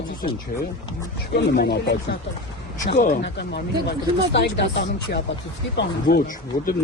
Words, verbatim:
Այսինքն չէ, չկա նման ապացույց։ Չկա։ Դե հիմա դա եք դատանում չի ապացույցի, պարոն։ Ոչ, որտեղ